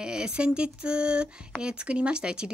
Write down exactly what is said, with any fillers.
えー、先日、えー、作りました一